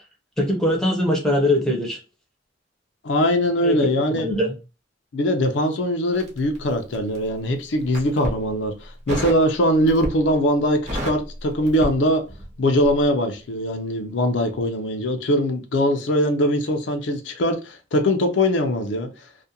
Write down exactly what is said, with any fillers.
Rakip gol atamaz ve maç berabere bitebilir. Aynen öyle. Yani Öyle. bir de defans oyuncuları hep büyük karakterler, yani hepsi gizli kahramanlar. Mesela şu an Liverpool'dan Van Dijk'ı çıkart, takım bir anda bocalamaya başlıyor. Yani Van Dijk oynamayınca. Atıyorum Galatasaray'dan Davinson Sanchez'i çıkart, takım top oynayamaz ya.